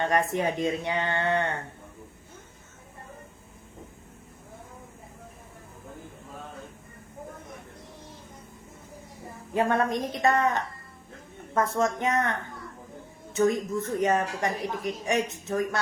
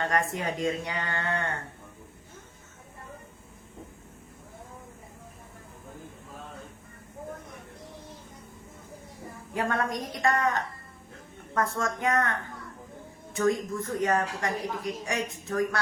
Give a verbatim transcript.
Terima kasih hadirnya. Ya malam ini kita passwordnya Joy busuk ya, bukan etiket eh Joy